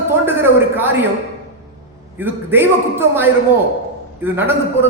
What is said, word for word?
தோன்றுகிற ஒரு காரியம் இது தெய்வ குற்றமாயிருமோ, இது நடந்து போறது